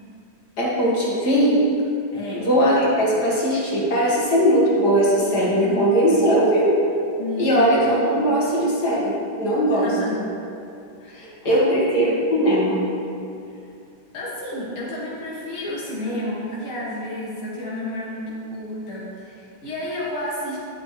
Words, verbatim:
Apple T V? Hum. Vou atrás pra assistir. Parece ser muito boa essa série, me convenceu, viu? E olha que eu não gosto de série. Não gosto. Eu prefiro cinema. Assim, eu também prefiro o cinema, porque às vezes eu tenho a memória muito curta. E aí eu vou assistir.